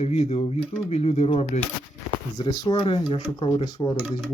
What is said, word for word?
Відео в Ютубі люди роблять з ресори. Я шукав ресору, десь був